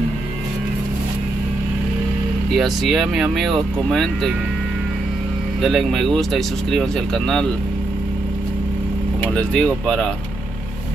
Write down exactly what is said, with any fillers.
Y así es, mis amigos, comenten, denle me gusta y suscríbanse al canal, como les digo, para